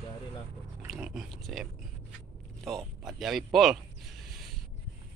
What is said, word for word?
Dari laku. Sip. Tuh, Pak Jawi full.